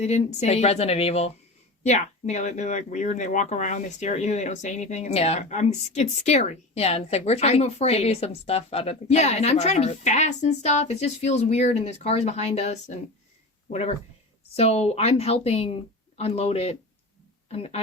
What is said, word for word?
They didn't say... Like Resident Evil. Yeah. They, they're, like, weird. They walk around. They stare at you. They don't say anything. It's yeah. Like, I'm, it's scary. Yeah, and it's like, we're trying I'm to afraid. give you some stuff out of the Yeah, and I'm trying hearts. to be fast and stuff. It just feels weird, and there's cars behind us, and whatever. So I'm helping unload it. And I